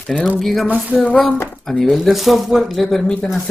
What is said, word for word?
Tener un giga más de RAM a nivel de software le permiten hacer